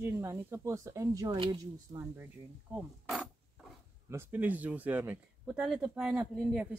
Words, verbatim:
Man, you're supposed to enjoy your juice, man, brethren. Come. No spinach juice here, make. Put a little pineapple in there for